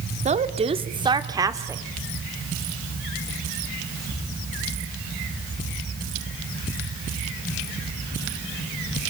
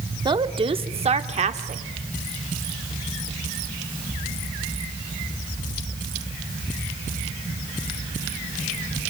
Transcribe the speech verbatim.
So deuced sarcastic.